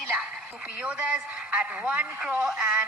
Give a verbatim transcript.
lakh. Rupees Yodas at one crore and